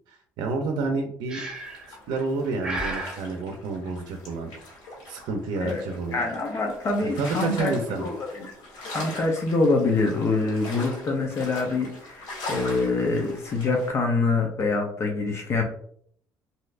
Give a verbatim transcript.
Yani orada da hani bir tipler olur yani böyle işte hani ortamı bozacak olan, sıkıntı Evet. yaratacak olan. Yani ama tabii Tadı tam kaçar tersi de insan. olabilir. Tam tersi de olabilir. Ee, grupta mesela bir e, sıcakkanlı veyahut da girişken